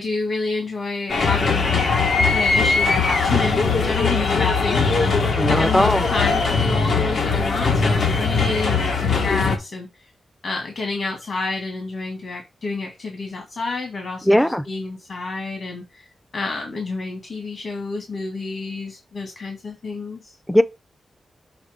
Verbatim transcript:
do really enjoy having the issue I have today because I don't think it's a bad thing. Not at all. So uh, getting outside and enjoying do ac doing activities outside, but also yeah. just being inside and um, enjoying T V shows, movies, those kinds of things. Yeah.